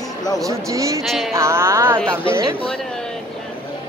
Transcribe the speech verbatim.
Jiu-Jitsu. À, tạm biệt.